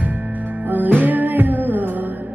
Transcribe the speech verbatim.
While living alone,